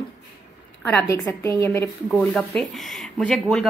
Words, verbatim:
और आप देख सकते हैं ये मेरे गोलगप्पे, मुझे गोलगप्पे